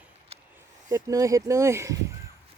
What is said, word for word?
เห็ดเนยเห็ดเนย